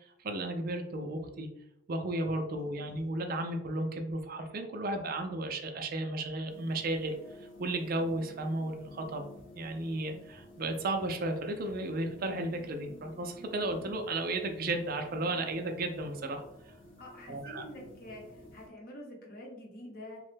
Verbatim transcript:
الراجل أنا كبرت وأختي وأخويا برضه يعني وولاد عمي كلّهم كبروا، فحرفيًا كل واحد بقى عنده أش أشا مشغا مشاغل، واللي اتجوّز فاهمة، واللي خطب، يعني بقت صعبة شوية، فلقيته بي بيقترح الفكرة دي، رُحت بصّيت له كده وقُلت له: "أنا أؤيّدك بشدة." عارفة اللي هو أنا أأيّدك جدًا بصراحة. آه، حسّيت ف إنِّك هتعملوا ذكريات جديدة